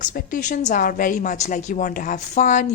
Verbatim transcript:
Expectations are very much like you want to have fun,